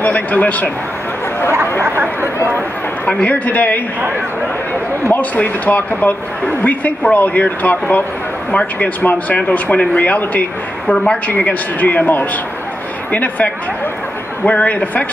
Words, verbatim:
Willing to listen. I'm here today mostly to talk about, we think we're all here to talk about March Against Monsanto's, when in reality we're marching against the G M Os. In effect, where it affects